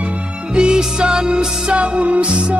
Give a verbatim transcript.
vì sân sông